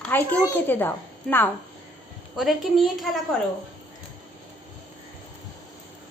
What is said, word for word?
ভাইকেও খেতে দাও, নাও ওদেরকে নিয়ে খেলা করো।